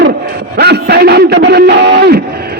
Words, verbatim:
রাস্তায় নামতে পারেন নাই।